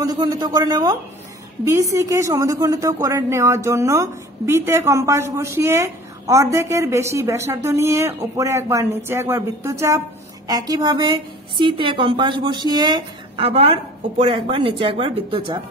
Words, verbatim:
সমদ্বিখণ্ডিত করে নেব। বিসি কে সমদ্বিখণ্ডিত করে নেওয়ার জন্য বিতে কম্পাস বসিয়ে অর্ধেকের বেশি ব্যাসার্ধ নিয়ে উপরে একবার নিচে একবার বৃত্তচাপ, একইভাবে সিতে কম্পাস বসিয়ে আবার উপরে একবার নিচে একবার বৃত্তচাপ।